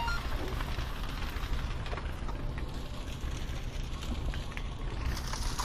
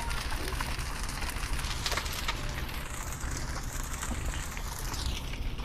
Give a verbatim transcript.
(no speech)